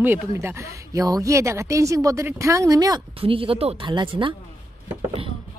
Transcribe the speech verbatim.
너무 예쁩니다. 여기에다가 댄싱보드를 탁 넣으면 분위기가 또 달라지나?